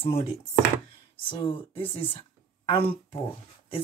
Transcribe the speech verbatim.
smooth it. So this is ample. This